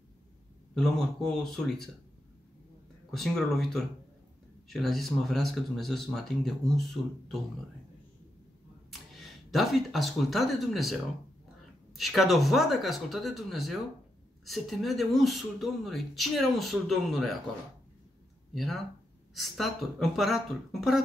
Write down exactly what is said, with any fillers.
Îl omor cu o suliță, cu o singură lovitură. Și el a zis să mă ferească Dumnezeu să mă ating de unsul Domnului. David asculta de Dumnezeu și ca dovadă că asculta de Dumnezeu, se temea de unsul Domnului. Cine era unsul Domnului acolo? Era statul, împăratul, împăratul.